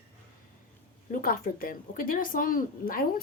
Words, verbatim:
look after them. Okay, there are some, I won't